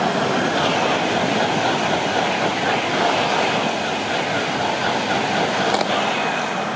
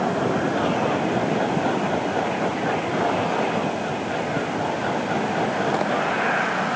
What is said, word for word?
(no speech)